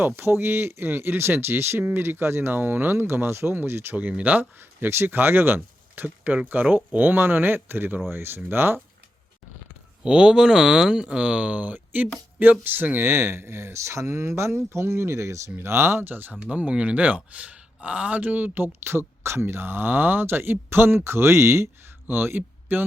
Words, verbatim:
폭이 일 센티미터, 십 밀리미터까지 나오는 금화수 무지촉입니다. 역시 가격은 특별가로 오만 원에 드리도록 하겠습니다. 오 번은 어, 입엽성의 산반복륜이 되겠습니다. 자, 산반복륜인데요. 아주 독특합니다. 자, 잎은 거의 어, 잎변